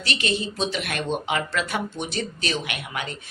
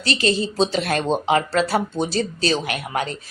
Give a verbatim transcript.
के ही पुत्र हैं वो और प्रथम पूजित देव हैं हमारे।